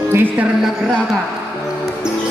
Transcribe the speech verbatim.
Mister Lagrava